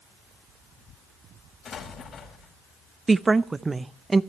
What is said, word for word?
Be frank with me. And